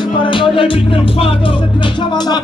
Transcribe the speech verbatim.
Paranoia y microinfarto, se tracciava la